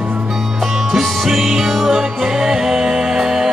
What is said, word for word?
to see you again.